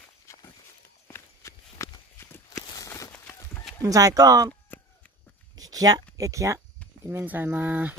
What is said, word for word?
Mình xài con kia kia kia thì mình xài mà